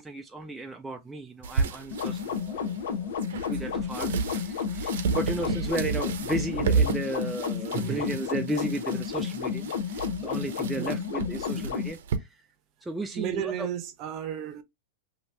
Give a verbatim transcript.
think it's only about me. You know, I'm I'm the person not to be that far. But you know, since we're you know busy in the, in the millennials, they're busy with the, with the social media. The only thing they're left with is social media. So we see a lot of Millennials are